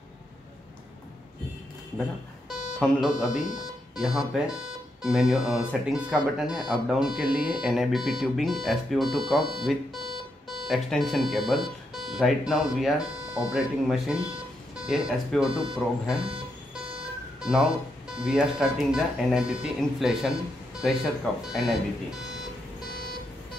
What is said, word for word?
बना। हम लोग अभी यहाँ पे मेन्यू सेटिंग्स का बटन है, अप डाउन के लिए N A B P tubing S P O two corp with extension cable. Right now we are operating machine, ये S P O two probe है। Now we are starting the N A B P inflation pressure cup N A B P.